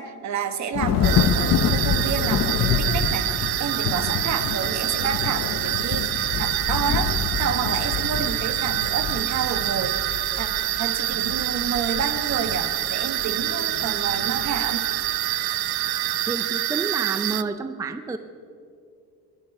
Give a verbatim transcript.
là sẽ làm một khuôn viên, làm một cái picnic này. Em thì có sẵn thảm rồi thì em sẽ mang thảm của mình đi, thảm to lắm. Hoặc là em sẽ mua một cái thảm ớt mình thao hồ ngồi. À, à, chị định mời bao nhiêu người nhỉ? Để em tính còn mang thảm. Thì chị tính là mời trong khoảng từ